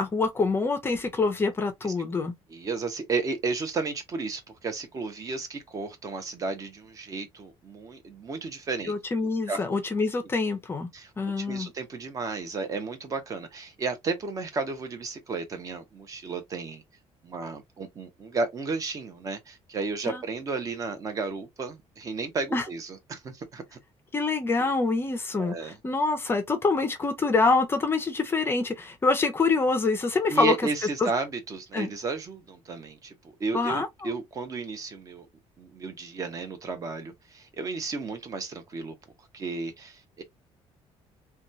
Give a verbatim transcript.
A rua comum ou tem ciclovia para tudo? Ciclovias, assim, é é é justamente por isso, porque as ciclovias que cortam a cidade de um jeito mui muito Que diferente dos otimiza carros otimiza o tempo. Hã. otimiza o tempo demais, é é muito bacana. E até para o mercado eu vou de bicicleta, minha mochila tem uma um um um ga um ganchinho, né, que aí eu já Ah. prendo ali na na garupa e nem pego peso. Que legal isso. É. Nossa, é totalmente cultural, totalmente diferente. Eu achei curioso isso. Você me E falou e que as esses pessoas hábitos, né, hã. eles ajudam também, tipo, eu eu Claro. eu quando inicio o meu o meu dia, né, no trabalho, eu inicio muito mais tranquilo, porque, eh